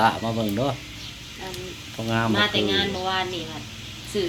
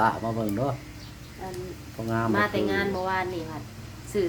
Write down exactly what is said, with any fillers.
ตามาเบิ่งเนาะพองามมาแต่งานเมื่อวานนี่ค่ะสื่อ